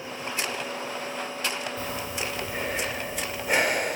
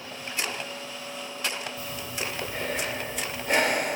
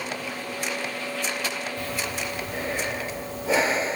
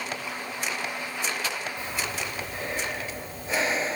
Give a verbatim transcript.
(no speech)